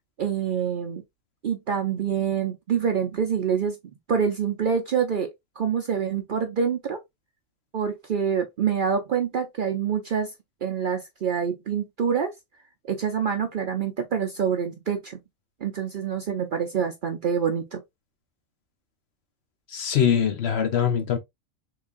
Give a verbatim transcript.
em, y también diferentes iglesias por el simple hecho de cómo se ven por dentro, porque me he dado cuenta que hay muchas en las que hay pinturas hechas a mano claramente, pero sobre el techo. Entonces, no sé, me parece bastante bonito. Sí, la verdad a mí también.